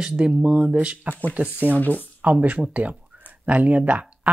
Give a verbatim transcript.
demandas acontecendo ao mesmo tempo, na linha da